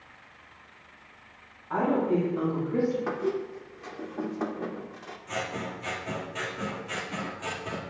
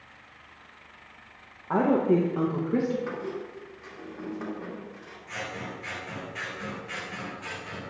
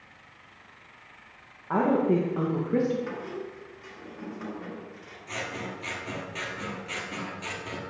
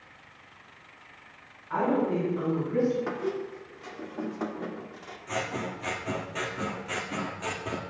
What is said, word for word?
I don't think Uncle Christopher